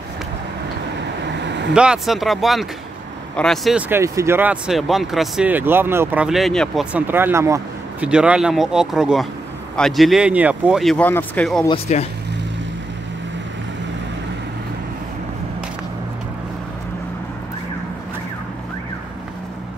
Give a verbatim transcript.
Да, Центробанк Российской Федерации, Банк России, Главное управление по Центральному федеральному округу, отделение по Ивановской области.